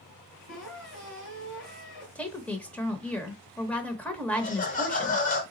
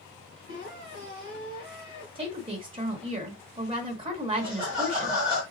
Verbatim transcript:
Tape of the external ear, or rather cartilaginous portion,